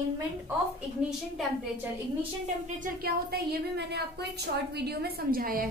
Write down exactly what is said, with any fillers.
Attainment of ignition temperature. Ignition temperature क्या होता है ये भी मैंने आपको एक शॉर्ट वीडियो में समझाया है।